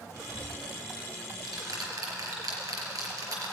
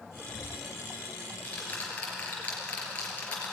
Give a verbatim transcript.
(no speech)